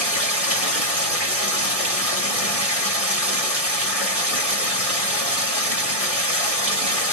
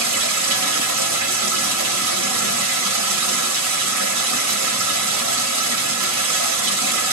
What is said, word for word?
(no speech)